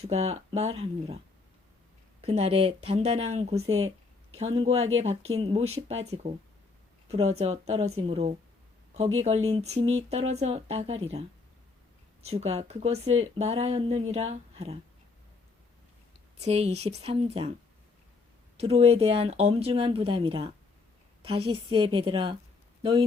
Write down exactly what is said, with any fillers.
주가 말하노라. 그날에 단단한 곳에 견고하게 박힌 못이 빠지고 부러져 떨어지므로 거기 걸린 짐이 떨어져 나가리라. 주가 그것을 말하였느니라 하라. 제이십삼 장. 두로에 대한 엄중한 부담이라. 다시스의 배들아, 너희